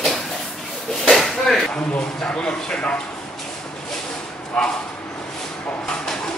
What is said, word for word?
哎，然后加工要偏大，啊，好看。